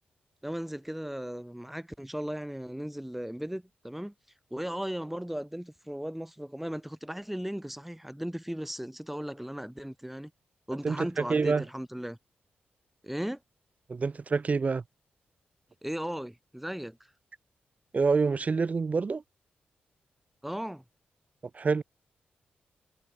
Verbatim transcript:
لو انزل كده معاك ان شاء الله، يعني ننزل امبيدد تمام. وهي اه يا برضه قدمت في رواد مصر الرقميه، ما انت كنت باعت لي اللينك صحيح، قدمت فيه بس نسيت اقول لك اللي انا قدمت يعني، قدمت وامتحنت تراك ايه وعديت بقى؟ الحمد لله. ايه؟ قدمت تراك ايه بقى؟ اي اي زيك. اي اي وماشين ليرنينج برضه؟ اه. طب حلو.